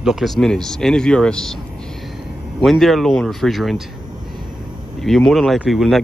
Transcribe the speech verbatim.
ductless minis, any V R Fs, when they're low on refrigerant, you more than likely will not